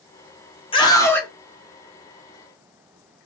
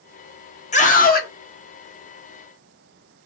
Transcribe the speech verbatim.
Oh!